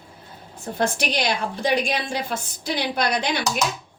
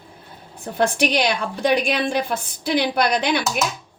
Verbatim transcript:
so ಫಸ್ಟಿಗೆ ಹಬ್ಬದ ಅಡುಗೆ ಅಂದರೆ ಫಸ್ಟ್ ನೆನಪಾಗದೆ ನಮಗೆ